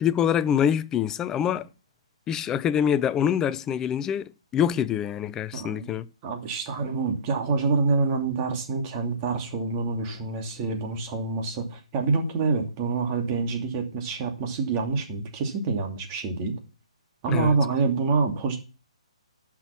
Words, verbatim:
fizik olarak naif bir insan ama iş akademiye de onun dersine gelince yok ediyor yani karşısındakini. Abi işte hani bu ya hocaların en önemli dersinin kendi dersi olduğunu düşünmesi, bunu savunması. Ya bir noktada evet bunu hani bencillik etmesi, şey yapması yanlış mı? Kesinlikle yanlış bir şey değil. Ama abi Evet. hani buna poz-